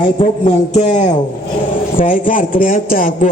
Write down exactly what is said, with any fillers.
ให้พบเมืองแก้วขอให้คาดแคล้วจาก